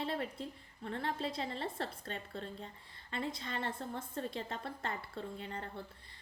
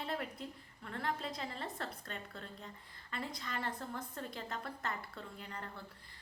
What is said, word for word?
भेटतील म्हणून आपल्या चॅनलला सबस्क्राईब करून घ्या आणि छान असं मस्तपैकी आता आपण ताट करून घेणार आहोत।